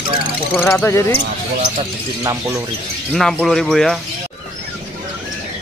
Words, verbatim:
Pukul rata jadi? Pukul rata di enam puluh ribu. enam puluh ribu ya.